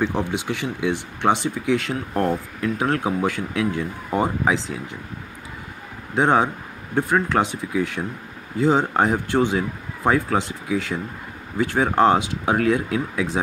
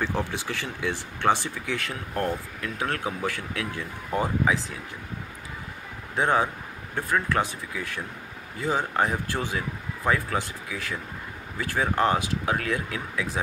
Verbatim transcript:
topic of discussion is classification of internal combustion engine or I C engine. There are different classification. Here I have chosen five classification which were asked earlier in exam.